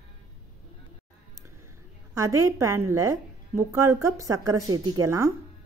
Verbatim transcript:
அதே பேனில் முக்கால் கப் சர்க்கரை சேர்த்திக்கலாம்.